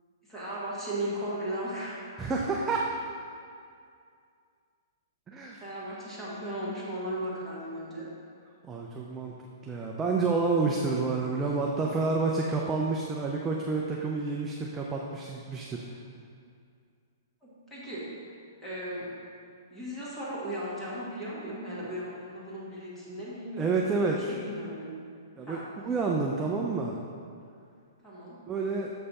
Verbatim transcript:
Fenerbahçeliyim komple bak. Fenerbahçe şampiyon olmuş mu onlara bakardım önce. Abi çok mantıklı ya. Bence olamamıştır bu arada biliyor musun? Hatta Fenerbahçe kapanmıştır. Ali Koç böyle takımı yemiştir, kapatmıştır, gitmiştir. Peki e, yüz yıl sonra uyanacağımı biliyor muyum? Yani uyandığımda bunun bilincinde miyim Evet, yoksa bir evet. şey bilmiyor muyum? Ya böyle Ha, uyandın, tamam mı? tamam. Böyle